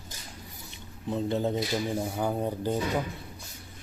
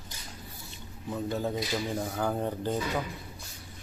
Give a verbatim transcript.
Maglalagay kami ng hanger dito.